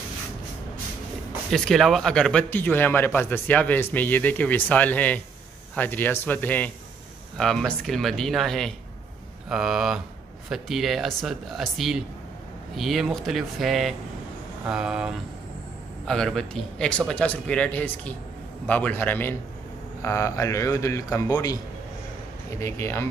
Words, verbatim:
इसके अलावा अगरबत्ती जो है हमारे पास दस्तियाब है। इसमें ये देखिए विसाल हैं, हाजरी अस्वद हैं, मस्किल मदीना हैं, फ़तीर असद असील, ये मुख्तलिफ़ हैं अगरबत्ती। एक सौ पचास रुपये रेट है इसकी। बाबुल हरमैन, अल-उदुल कंबोडी, ये देखिए